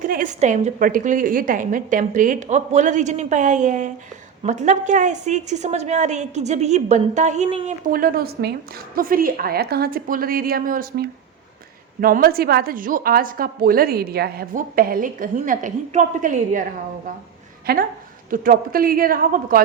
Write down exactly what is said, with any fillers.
लेकिन इस टाइम जो पर्टिकुलर ये टाइम है टेम्परेट और पोलर रीजन में पाया गया है। मतलब क्या है, इससे एक चीज़ समझ में आ रही है कि जब ये बनता ही नहीं है पोलर उसमें, तो फिर ये आया कहाँ से पोलर एरिया में और उसमें। नॉर्मल सी बात है, जो आज का पोलर एरिया है वो पहले कहीं ना कहीं ट्रॉपिकल एरिया रहा होगा, है ना। तो ट्रॉपिकल एरिया रहा होगा बिकॉज